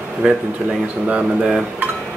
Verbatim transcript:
Jag vet inte hur länge sedan det är, men det